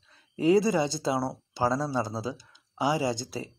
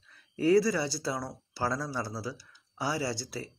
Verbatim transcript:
ഏത് രാജ്യത്താണോ പഠനം നടന്നത് ആ രാജ്യത്തെ